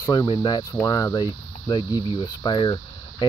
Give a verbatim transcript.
assuming that's why they they give you a spare.